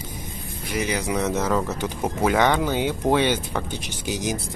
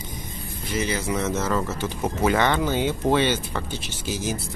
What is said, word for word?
Железная дорога тут популярна, и поезд фактически единственный.